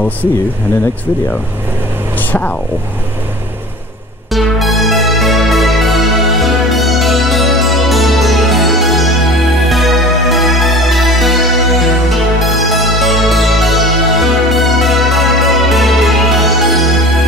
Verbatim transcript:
I'll see you in the next video. Ciao.